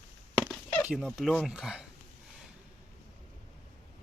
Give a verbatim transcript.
Кинопленка.